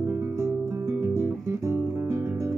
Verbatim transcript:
(no speech)